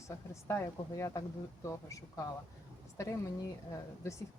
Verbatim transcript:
Христа, якого я так довго шукала. Старий мені до сих